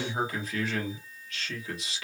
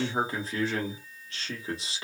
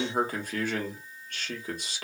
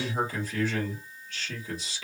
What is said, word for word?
In her confusion, she could